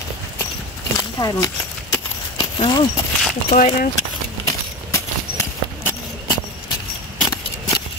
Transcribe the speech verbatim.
ถ่ายมั้งเอาค่อยๆนะ